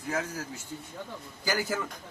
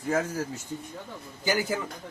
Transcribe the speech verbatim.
ziyaret etmiştik. Gelirken